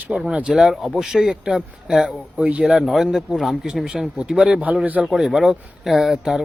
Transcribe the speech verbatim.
পরগনা জেলার অবশ্যই একটা ওই জেলার নরেন্দ্রপুর রামকৃষ্ণ মিশন প্রতিবারের ভালো রেজাল্ট করে, এবারও তার